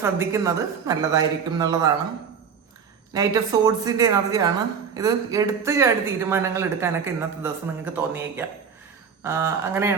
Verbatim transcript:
ശ്രദ്ധിക്കുന്നത് നല്ലതായിരിക്കും എന്നുള്ളതാണ്. നൈറ്റ് ഓഫ് സോഡ്സിൻ്റെ എനർജിയാണ് ഇത്. എടുത്തു ചാടി തീരുമാനങ്ങൾ എടുക്കാനൊക്കെ ഇന്നത്തെ ദിവസം നിങ്ങൾക്ക് തോന്നിയേക്കാം. അങ്ങനെയാണ്